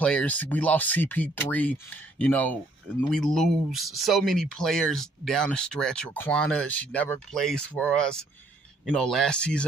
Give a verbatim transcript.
players. We lost C P three, you know, we lose so many players down the stretch. Raquana, she never plays for us. You know, last season,